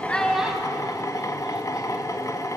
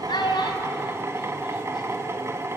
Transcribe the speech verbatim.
(no speech)